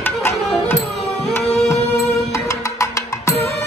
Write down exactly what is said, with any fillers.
(no speech)